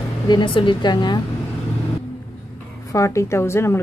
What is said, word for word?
இது என்ன சொல்லிருக்காங்க forty thousand நம்மளுக்கு